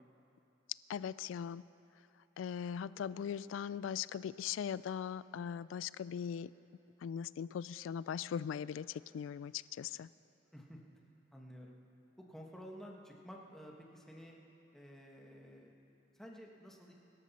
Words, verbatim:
Evet ya. Eee, hatta bu yüzden başka bir işe ya da, eee, başka bir, hani, nasıl diyeyim, pozisyona başvurmaya bile çekiniyorum açıkçası. Anlıyorum. Bu konfor alanından çıkmak, eee, peki seni, eee, sence nasıl